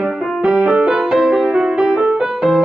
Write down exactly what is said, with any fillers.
(no speech)